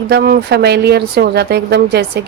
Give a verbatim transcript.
एकदम फ़ैमिलियर से हो जाता है, एकदम जैसे कि